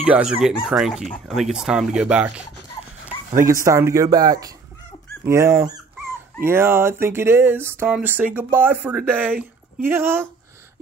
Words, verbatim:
You guys are getting cranky. I think it's time to go back. I think it's time to go back. Yeah. Yeah, I think it is. Time to say goodbye for today. Yeah.